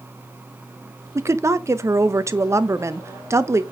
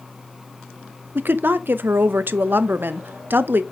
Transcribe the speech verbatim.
We could not give her over to a lumberman, doubly